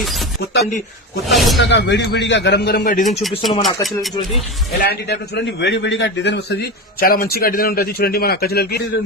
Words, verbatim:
కొత్త కొత్త కొత్తగా వేడి వేడిగా గరం గరంగా డిజైన్ చూపిస్తున్నాం మన అక్క చెల్లెలకి. చూడండి ఎలాంటి టైప్ చూడండి వేడి వేడిగా డిజైన్ వస్తుంది, చాలా మంచిగా డిజైన్ ఉంటుంది. చూడండి మన అక్క చెల్లెలకి